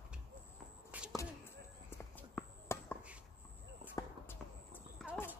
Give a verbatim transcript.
Oh.